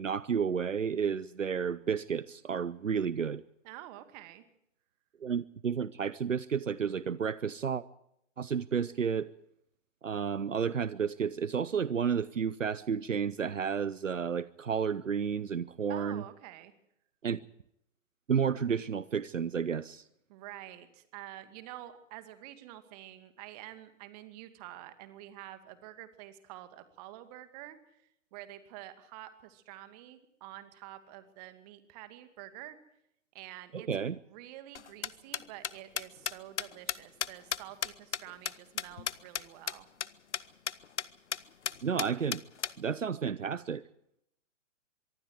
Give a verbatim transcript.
knock you away is their biscuits are really good. Oh, okay. Different, different types of biscuits. Like there's like a breakfast sausage biscuit, um, other kinds of biscuits. It's also like one of the few fast food chains that has uh, like collard greens and corn Oh, okay. and the more traditional fixins, I guess. Right. Uh, you know, as a regional thing, I am I'm in Utah and we have a burger place called Apollo Burger where they put hot pastrami on top of the meat patty burger and it's Okay. really greasy, but it is so delicious. The salty pastrami just melts really well. No, I can. That sounds fantastic.